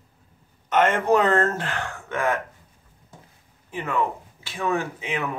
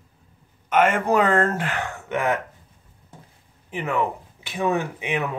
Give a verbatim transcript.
I have learned that, you know, killing animals